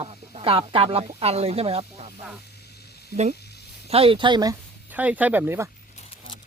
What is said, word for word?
กาบกาบละอันเลยใช่ไหมครับดึงใช่ใช่ไหมใช่ใช่แบบนี้ป่ะ